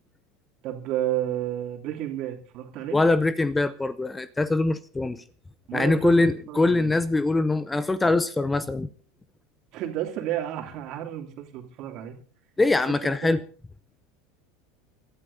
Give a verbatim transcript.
طب بريكنج باد اتفرجت عليه؟ ولا بريكنج باد برضه، يعني التلاته دول مش شفتهمش. مع ان لا. كل كل الناس بيقولوا انهم، انا اتفرجت على لوسيفر مثلا. انت اصلا جاي عارف المسلسل اللي بتتفرج عليه؟ ليه يا عم كان حلو.